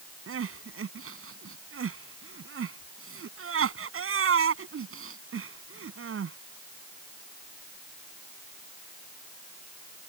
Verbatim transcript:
(no speech)